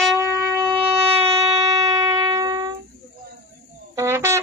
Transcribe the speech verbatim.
(no speech)